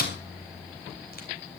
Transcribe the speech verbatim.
(no speech)